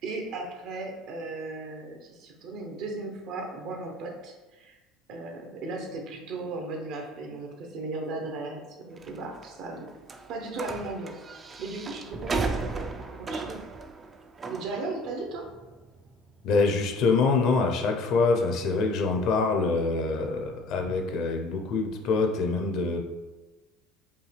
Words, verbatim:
Et après, euh, j'y suis retournée une deuxième fois voir un pote. Euh, et là, c'était plutôt en mode, il m'a fait montrer ses meilleures adresses, et bah, tout ça. Pas du tout la même ambiance. Et du coup, je trouve que c'est déjà rien, on t'a dit, toi? Ben justement, non, à chaque fois, c'est vrai que j'en parle euh, avec, avec beaucoup de potes et même de